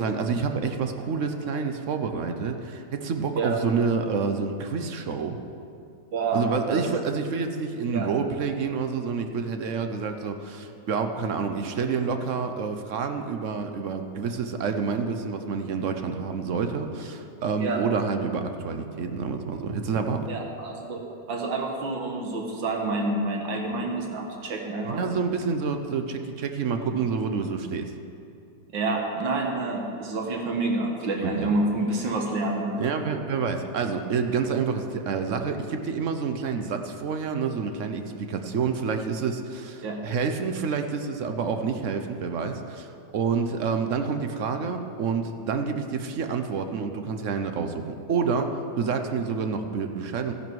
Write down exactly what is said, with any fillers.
Also ich habe echt was Cooles, Kleines vorbereitet. Hättest du Bock ja. auf so eine, äh, so eine Quiz-Show? Ja. Also, was, also, ich, also ich will jetzt nicht in ja. Roleplay gehen oder so, sondern ich will, hätte eher gesagt so, ja, keine Ahnung, ich stelle dir locker äh, Fragen über, über gewisses Allgemeinwissen, was man nicht in Deutschland haben sollte. Ähm, ja. Oder halt über Aktualitäten, sagen wir es mal so. Hättest du da Bock? Ja, also, also einfach nur, um sozusagen mein, mein Allgemeinwissen abzuchecken. Einfach. Ja, so ein bisschen so, so checky-checky, mal gucken, so, wo du so stehst. Ja, nein, das ist auf jeden Fall mega. Vielleicht kann ich irgendwo ein bisschen was lernen. Ja, wer, wer weiß. Also, ganz einfache äh, Sache. Ich gebe dir immer so einen kleinen Satz vorher, ne, so eine kleine Explikation. Vielleicht ist es ja. helfen, vielleicht ist es aber auch nicht helfen, wer weiß. Und ähm, dann kommt die Frage und dann gebe ich dir vier Antworten und du kannst ja eine raussuchen. Oder du sagst mir sogar noch Bescheid